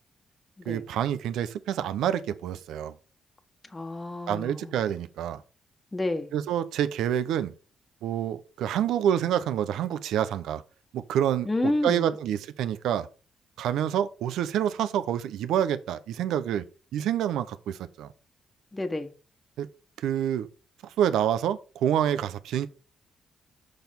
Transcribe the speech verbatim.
그 네. 방이 굉장히 습해서 안 마르게 보였어요. 다음날 일찍 아. 가야 되니까. 네. 그래서 제 계획은 뭐 그 한국을 생각한 거죠. 한국 지하상가. 뭐 그런 옷가게 음. 같은 게 있을 테니까 '가면서 옷을 새로 사서 거기서 입어야겠다.' 이 생각을 이 생각만 갖고 있었죠. 네네. 그 그 숙소에 나와서 공항에 가서 비행